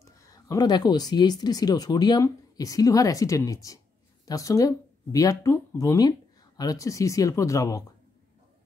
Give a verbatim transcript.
আমরা দেখো C H three সিরো sodium এই সিলভার অ্যাসিটেট নিচ্ছি, তার সঙ্গে বি আর টু ব্রোমিন আর হচ্ছে সি সি এল ফোর দ্রাবক।